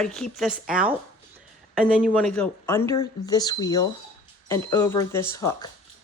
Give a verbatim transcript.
to keep this out, and then you want to go under this wheel and over this hook.